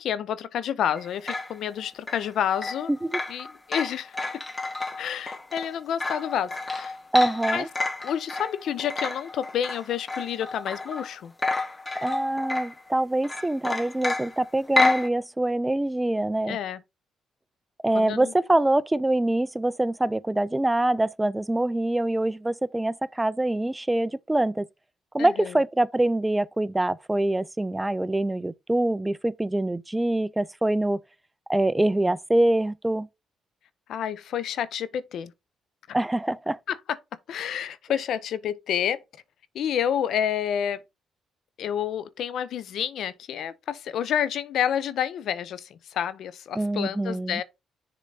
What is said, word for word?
Que eu não vou trocar de vaso, aí eu fico com medo de trocar de vaso e ele não gostar do vaso. Aham. Mas hoje sabe que o dia que eu não tô bem, eu vejo que o lírio tá mais murcho? Ah, talvez sim, talvez mesmo ele tá pegando ali a sua energia, né. É. Quando Eh, eu não você falou que no início você não sabia cuidar de nada, as plantas morriam e hoje você tem essa casa aí cheia de plantas. Como é que foi Uhum. pra aprender a cuidar? Foi assim: "Ai, olhei no YouTube, fui pedindo dicas", foi no, eh, erro e acerto? Ai, foi ChatGPT. Foi ChatGPT e eu, eh, eu tenho uma vizinha que é face o jardim dela é de dar inveja, assim, sabe, as as plantas Uhum. de